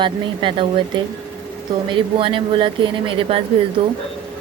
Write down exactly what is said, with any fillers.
बाद में ही पैदा हुए थे। तो मेरी बुआ ने बोला कि इन्हें मेरे पास भेज दो,